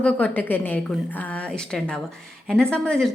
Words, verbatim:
ഒക്കെ ഒറ്റയ്ക്ക് തന്നെയായിരിക്കും ഇഷ്ടമുണ്ടാവുക. എന്നെ സംബന്ധിച്ചിടത്തോളം